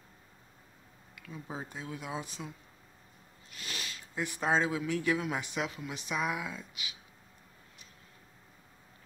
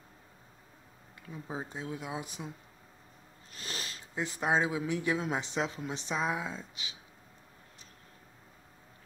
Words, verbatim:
My birthday was awesome. It started with me giving myself a massage.